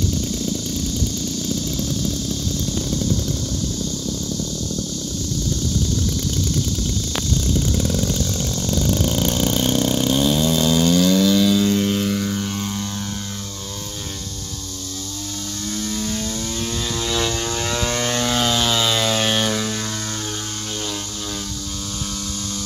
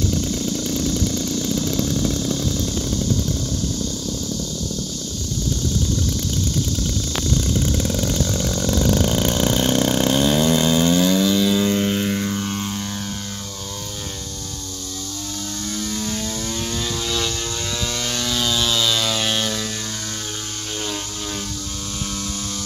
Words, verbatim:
(no speech)